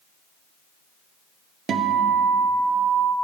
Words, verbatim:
(no speech)